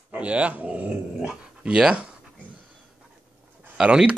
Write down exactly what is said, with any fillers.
Yeah. Yeah. I don't need